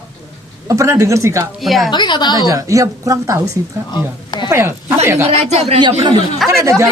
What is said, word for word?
Oh, pernah denger sih Kak. Iya. Tapi nggak tahu. Iya kurang tahu sih Kak. Oh, iya. Okay. Apa ya? Apa ya Kak? Aja, iya pernah denger. Kan ada